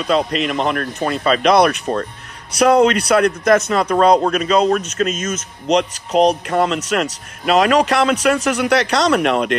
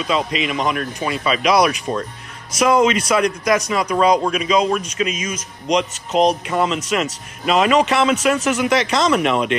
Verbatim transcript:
without paying them one hundred twenty-five dollars for it. So we decided that that's not the route we're going to go. We're just going to use what's called common sense. Now, I know common sense isn't that common nowadays.